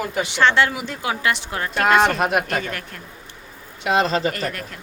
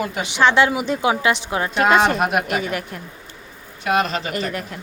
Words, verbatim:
সাদার মধ্যে কন্ট্রাস্ট করা, ঠিক আছে? এই যে দেখেন চার হাজার টাকা, এই যে দেখেন